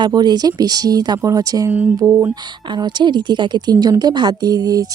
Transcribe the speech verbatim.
তারপর এই যে পিসি, তারপর হচ্ছে বোন আর হচ্ছে রীতিকাকে তিনজনকে ভাত দিয়ে দিয়েছি।